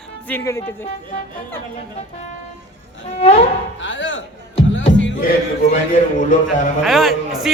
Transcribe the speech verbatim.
scene కు దిక్కే అదో హలో సీన్ ఊళ్ళో చాలా మంది